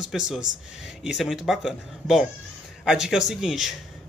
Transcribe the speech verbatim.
pessoas. Isso é muito bacana. Bom, a dica é o seguinte.